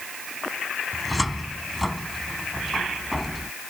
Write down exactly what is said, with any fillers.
(no speech)